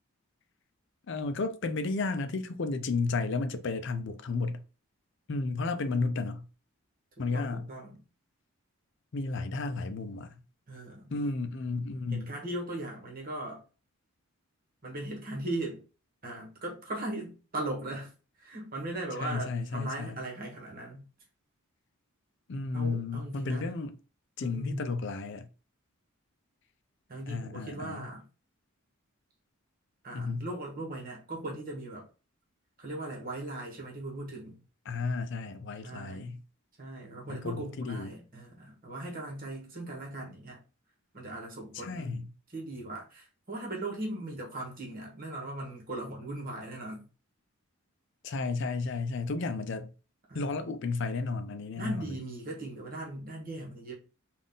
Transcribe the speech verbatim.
เออมันก็เป็นไปได้ยากนะที่ทุกคนจะจริงใจแล้วมันจะไปในทางบวกทั้งหมดอะอืมเพราะเราเป็นมนุษย์อะเนาะมันก็ถูกต้องถูกต้องมีหลายด้านหลายมุมอ่ะเอออืมอืมอืมเหตุการณ์ที่ยกตัวอย่างไว้นี่ก็มันเป็นเหตุการณ์ที่อ่าก็ค่อนข้างที่ตลกนะมันไม่ได้แบบใช่ว่าใช่ใช่ทำร้ายใช่อะไรใครขนาดนั้นอืมเอาเอาจริงๆนะมันเป็นเรื่องจริงที่ตลกร้ายอ่ะเอาจอ่าริงๆผมก็อ่าอ่าคิดว่า อ่าอืมโลกโลกใบเนี้ยก็ควรที่จะมีแบบเขาเรียกว่าอะไรไวท์ไลน์ใช่ไหมที่คุณพูดถึงอ่าใช่ไวท์ใช่ไลท์ใช่เราควรจะพูเป็นกดโกหกได้ลที่ดีเออแต่ว่าให้กำลังใจซึ่งกันและกันอย่างเงี้ยมันจะอาจจะส่งผลใช่ที่ดีกว่าเพราะว่าถ้าเป็นโลกที่มีแต่ความจริงอ่ะแน่นอนว่ามันโกลาหลวุ่นวายแน่นอนใช่ใช่ใช่ใช่ทุกอย่างมันจะร้อนระอุเป็นไฟแน่นอนอันนี้แน่ด้านดีนอนเลยมีก็จริงแต่ว่าด้านด้านแย่มันเยอะ